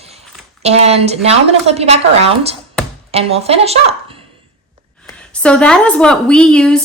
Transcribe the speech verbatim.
And now I'm gonna flip you back around and we'll finish up. So that is what we use